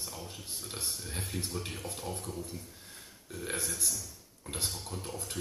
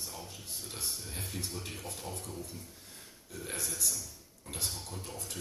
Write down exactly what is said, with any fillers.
des Ausschnitts, das Häftlingswort, die oft aufgerufen, ersetzen. Und das konnte oft